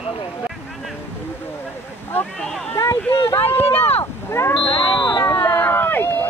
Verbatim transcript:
Ok, dai Guido! Dai Guido! Bravo!